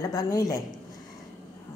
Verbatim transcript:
നല്ല ഭംഗിയില്ലേ?